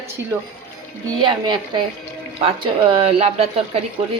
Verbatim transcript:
ছিল দিয়ে আমি একটা পাঁচ লাবড়া তরকারি করে